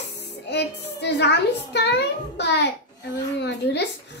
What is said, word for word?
it's the zombies time, but I really want to do this.